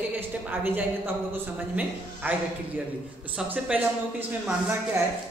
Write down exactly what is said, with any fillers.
एक स्टेप आगे जाएंगे तो हम लोग को समझ में आएगा क्लियरली। तो सबसे पहले हम लोग को इसमें मानना क्या है